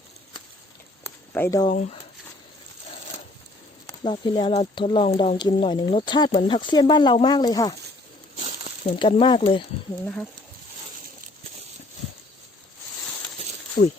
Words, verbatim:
ไปดองรอบที่แล้วเราทดลองดองกินหน่อยหนึ่งรสชาติเหมือนผักเสี้ยนบ้านเรามากเลยค่ะเหมือนกันมากเลยนะคะอุ้ย